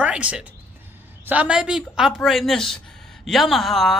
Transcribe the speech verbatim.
Brexit. So I may be operating this Yamaha